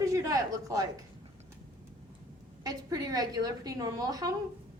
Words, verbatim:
What does your diet look like? It's pretty regular, pretty normal. How